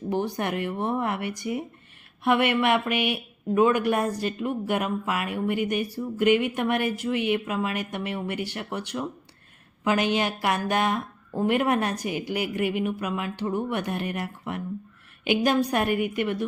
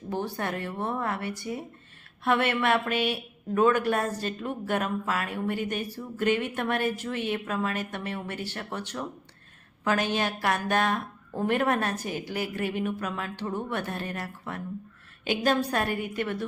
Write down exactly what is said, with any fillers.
બહુ સારો એવો આવે છે. હવે એમાં આપણે દોઢ ગ્લાસ જેટલું ગરમ પાણી ઉમેરી દઈશું. ગ્રેવી તમારે જોઈએ એ પ્રમાણે તમે ઉમેરી શકો છો, પણ અહીંયા કાંદા ઉમેરવાના છે એટલે ગ્રેવીનું પ્રમાણ થોડું વધારે રાખવાનું. એકદમ સારી રીતે બધું